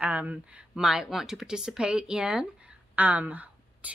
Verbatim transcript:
um, might want to participate in. Um,